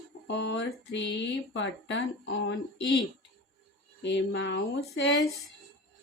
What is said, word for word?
or three buttons on it. A mouse has